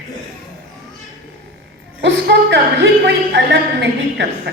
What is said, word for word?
उसको कभी कोई अलग नहीं कर सकता।